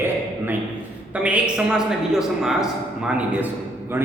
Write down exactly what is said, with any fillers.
નહીં. તમે એક સમાસને બીજો સમાસ માની લેશો.